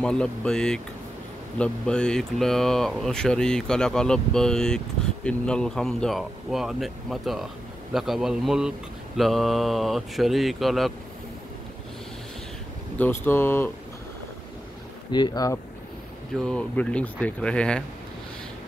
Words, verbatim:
लब्बैक लब्बैक ला शरीका luck लब्बैक इन्नल हम्दा व निअमता luck वल मुल्क ला शरीका लक। दोस्तों, ये आप जो बिल्डिंग्स देख रहे हैं